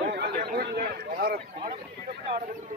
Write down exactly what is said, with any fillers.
Bharat